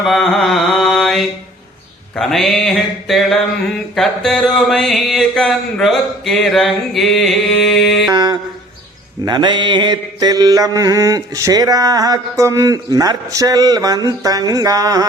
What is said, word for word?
கனைத்திளம் கத்தருமை கன்றொக்கிறங்கி நனைத்தில்லம் ஷிராக்கும் நற்செல்வந்தங்கா